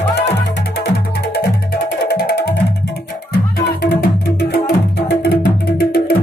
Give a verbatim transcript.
(no speech)